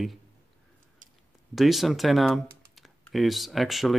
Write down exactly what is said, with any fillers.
This antenna is actually